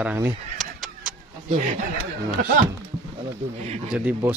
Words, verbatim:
sekarang nih. Tuh. Jadi bos